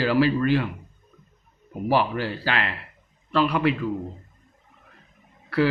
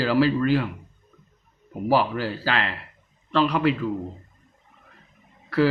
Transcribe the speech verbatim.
เราไม่รู้เรื่องผมบอกเลยแต่ต้องเข้าไปดูคือ